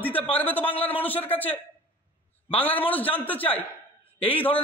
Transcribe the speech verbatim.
দিতে পারবে তো বাংলার মানুষের কাছে? বাংলার মানুষ জানতে চায় এই ধরনের